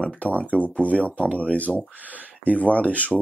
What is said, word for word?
en même temps que vous pouvez entendre raison et voir les choses